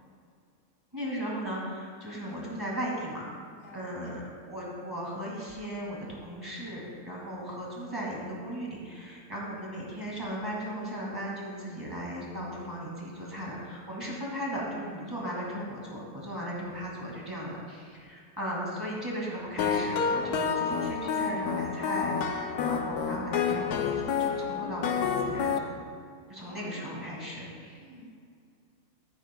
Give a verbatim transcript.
那个时候呢，就是我住在外地嘛，呃，我我和一些我的同事，然后合租在一个公寓里，然后我们每天上完班之后，下了班就自己来到厨房里自己做菜了。我们是分开的，就是你做完了之后我做，我做完了之后他做，就这样的。啊，所以这个时候开始，我就自己先去菜市场买菜，然后拿回来之后自己就从头到尾自己开始做，就从那个时候开始。